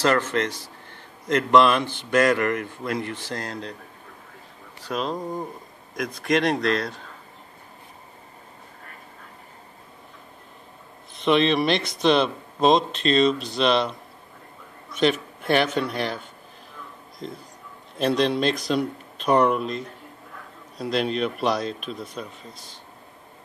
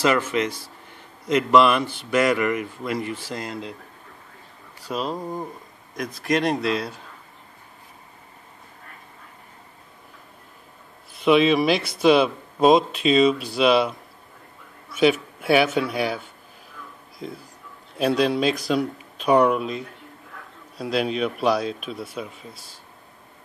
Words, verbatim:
surface, it bonds better if when you sand it. So it's getting there. So you mix the both tubes uh, fifth, half and half, and then mix them thoroughly, and then you apply it to the surface.